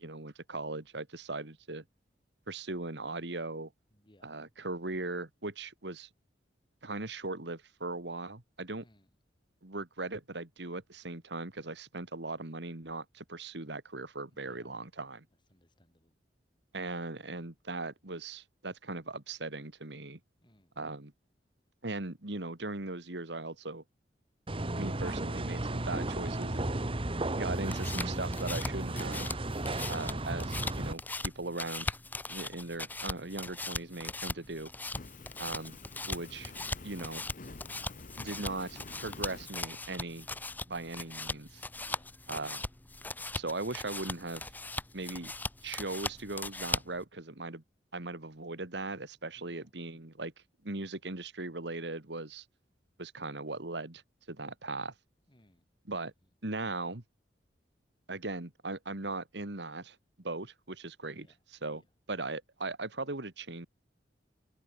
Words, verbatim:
you know, went to college, I decided to pursue an audio yeah. uh, career, which was kind of short-lived for a while. I don't mm. regret it, but I do at the same time, because I spent a lot of money not to pursue that career for a very long time. That's understandable. And and that was that's kind of upsetting to me. Mm. Um, and you know, during those years, I also, me personally, made some bad choices. Got into some stuff that I shouldn't do, uh, as you know, people around in their uh, younger twenties may tend to do, um, which you know did not progress me any by any means. Uh, so I wish I wouldn't have maybe chose to go that route, because it might have I might have avoided that, especially it being like music industry related was was kind of what led to that path. Mm. But now, again, I, I'm not in that boat, which is great. So, but I, I, I probably would have changed